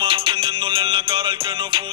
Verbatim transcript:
Prendiéndole en la cara al que no fuma.